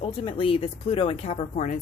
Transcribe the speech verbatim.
ultimately this Pluto and Capricorn is